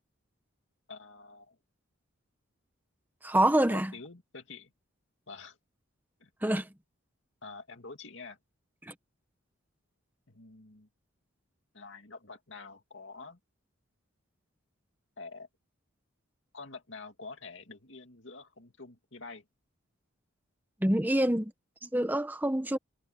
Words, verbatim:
À, Khó hơn khó hả? xíu cho chị. Và à, em đố chị nha. Ừm, loài động vật nào có thể con vật nào có thể đứng yên giữa không trung khi bay? Đứng yên giữa không trung.